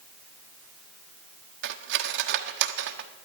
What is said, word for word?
(no speech)